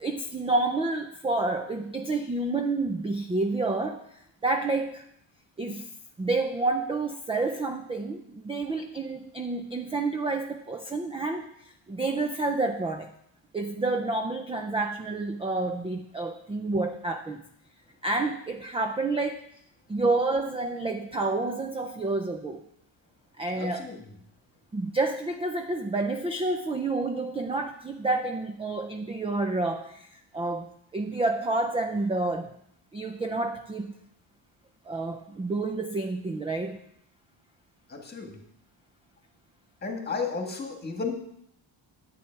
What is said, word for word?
it's normal for it, it's a human behavior that, like, if they want to sell something, they will in, in incentivize the person and they will sell their product. It's the normal transactional uh, the, uh, thing what happens. And it happened like years and like thousands of years ago. And Absolutely. just because it is beneficial for you, you cannot keep that in uh, into your uh, uh, into your thoughts, and uh, you cannot keep uh, doing the same thing, right? Absolutely. And I also even